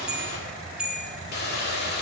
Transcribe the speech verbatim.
(no speech)